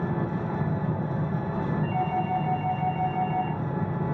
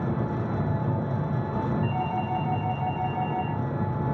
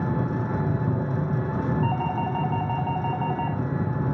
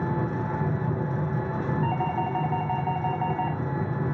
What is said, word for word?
(no speech)